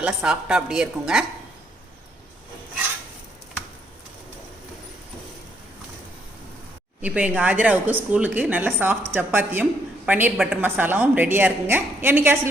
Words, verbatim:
நல்லா சாஃப்டாக அப்படியே இருக்குங்க. இப்போ எங்கள் ஆதிராவுக்கு ஸ்கூலுக்கு நல்ல சாஃப்ட் சப்பாத்தியும் பன்னீர் பட்டர் மசாலாவும் ரெடியாக இருக்குங்க. என்னைக்காச்சும்